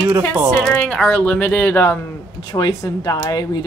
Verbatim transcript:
Beautiful. Considering our limited um choice in dye, we